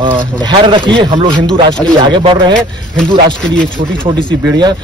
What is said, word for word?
खैर रखिए, हम लोग हिंदू राष्ट्र के लिए आगे बढ़ रहे हैं। हिंदू राष्ट्र के लिए छोटी छोटी सी बेड़ियां